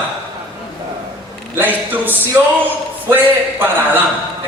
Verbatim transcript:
La instrucción fue para Adán.